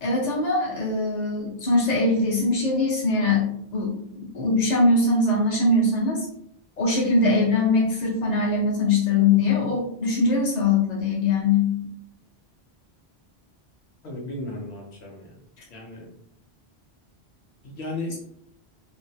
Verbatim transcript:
Evet ama e, sonuçta evli değilsin, bir şey değilsin yani u- uyuşamıyorsanız, anlaşamıyorsanız o şekilde evlenmek sırf hani ailemle tanıştırdım diye o düşünce de sağlıklı değil yani. Abi bilmiyorum ne yapacağım ya. Yani yani